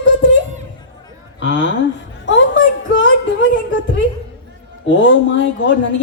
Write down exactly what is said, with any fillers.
ಗೊತ್ತ್ರಿ? ಆ ಓ ಮೈ ಗಾಡ್, ನಿಮಗೆ ಹೆಂಗ್ ಗೊತ್ತ್ರಿ? ಓ ಮೈ ಗಾಡ್, ನನಗೆ